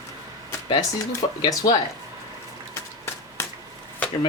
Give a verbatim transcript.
Best season before. Guess what?